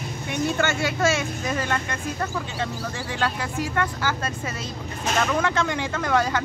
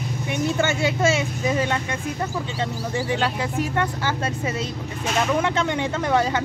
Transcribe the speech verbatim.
En mi trayecto es desde las casitas, porque camino desde las casitas hasta el C D I, porque si agarro una camioneta me va a dejar